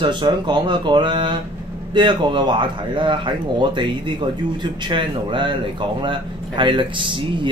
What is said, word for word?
就想講一個咧，呢、這、一個嘅話題咧，喺我哋呢個 YouTube channel 咧嚟講咧，係歷史以